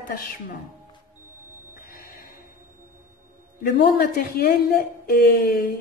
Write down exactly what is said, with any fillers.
attachement. Le monde matériel est